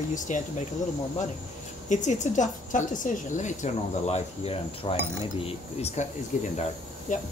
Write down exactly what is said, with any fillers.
you stand to make a little more money. It's it's a tough tough decision. Let me turn on the light here and try and maybe it's it's getting dark. Yep.